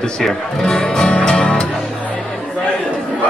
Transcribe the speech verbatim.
this year.